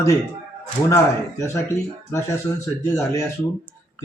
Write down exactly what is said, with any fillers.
मध्ये होणार आहे, त्यासाठी प्रशासन सज्ज झाले असून